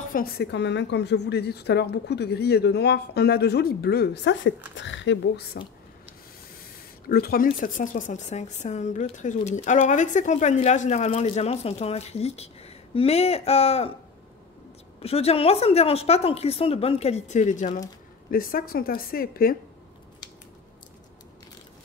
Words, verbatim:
foncé quand même, hein, comme je vous l'ai dit tout à l'heure, beaucoup de gris et de noir. On a de jolis bleus, ça c'est très beau ça. Le trois mille sept cent soixante-cinq, c'est un bleu très joli. Alors avec ces compagnies-là, généralement les diamants sont en acrylique. Mais, euh, je veux dire, moi ça ne me dérange pas tant qu'ils sont de bonne qualité les diamants. Les sacs sont assez épais.